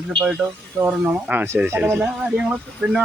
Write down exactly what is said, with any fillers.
ആ ശരി ശരി കാര്യങ്ങളൊക്കെ പിന്നെ